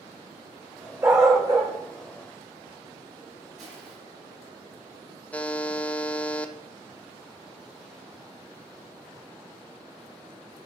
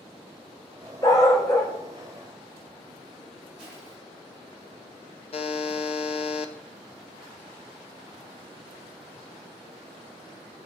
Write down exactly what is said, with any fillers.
(no speech)